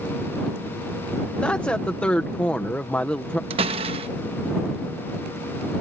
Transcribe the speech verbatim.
That's at the third corner of my little truck.